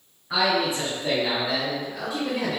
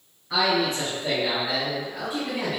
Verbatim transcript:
I need such a thing now and then. I'll keep it handy.